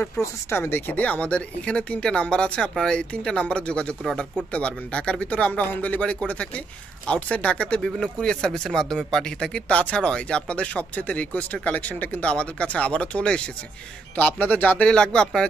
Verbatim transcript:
প্রসেসটা আমি দেখিয়ে দিই। আমাদের এখানে তিনটা নাম্বার আছে, আপনারা এই তিনটা নাম্বারে যোগাযোগ করে অর্ডার করতে পারবেন। ঢাকার ভিতরে আমরা হোম ডেলিভারি করে থাকি, আউটসাইড ঢাকাতে বিভিন্ন কুরিয়ার সার্ভিসের মাধ্যমে পাঠিয়ে থাকি। তাছাড়াও এই যে আপনাদের সবচেয়ে রিকোয়েস্টের কালেকশনটা কিন্তু আমাদের কাছে আবারও চলে এসেছে। তো আপনাদের যাদেরই লাগবে আপনারা